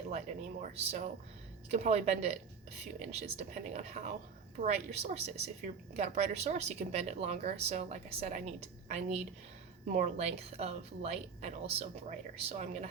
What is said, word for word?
light anymore. So you can probably bend it a few inches depending on how bright your source is. If you've got a brighter source, you can bend it longer. So like I said, I need I need more length of light and also brighter. So I'm gonna